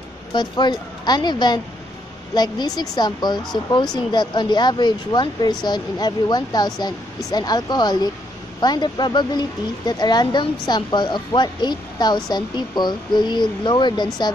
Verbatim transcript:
But for an event like this example, supposing that on the average one person in every one thousand is an alcoholic, find the probability that a random sample of what eight thousand people will yield lower than seven